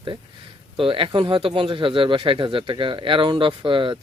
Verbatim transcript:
তো এখন হয়তো পঞ্চাশ হাজার বা ষাট হাজার টাকা অ্যারাউন্ড অফ